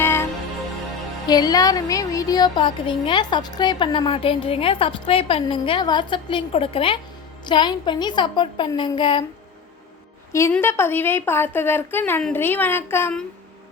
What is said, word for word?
எல்லாருமே வீடியோ பார்க்குறீங்க, சப்ஸ்கிரைப் பண்ண மாட்டேன்றீங்க. சப்ஸ்கிரைப் பண்ணுங்கள். வாட்ஸ்அப் லிங்க் கொடுக்குறேன், ஜாயின் பண்ணி சப்போர்ட் பண்ணுங்கள். இந்த பதிவை பார்த்ததற்கு நன்றி. வணக்கம்.